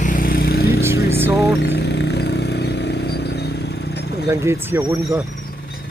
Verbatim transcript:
Beach Resort. Und dann geht es hier runter